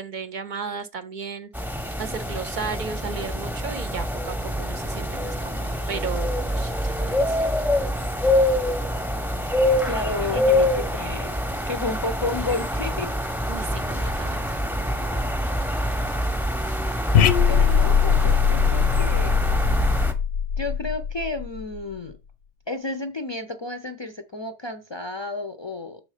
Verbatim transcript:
en llamadas también, hacer glosarios, salir mucho y ya poco a poco no se siente bastante. Pero claro, me imagino que, que es un poco un golpe. Sí. Yo creo que mm, ese sentimiento como de sentirse como cansado o,